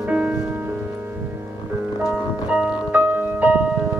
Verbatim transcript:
(no speech)